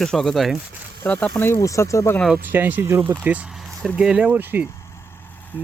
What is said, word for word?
स्वागत आहे. तर आता आपण हे ऊसाचं बघणार आहोत शहाऐंशी झिरो बत्तीस. तर गेल्या वर्षी